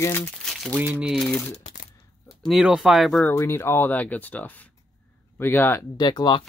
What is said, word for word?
we need needle fiber, we need all that good stuff. We got deck lock